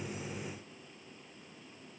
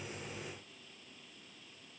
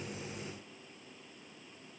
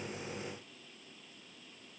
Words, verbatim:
(no speech)